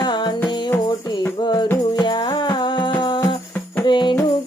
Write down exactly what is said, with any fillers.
ओटी भरूया रेणुके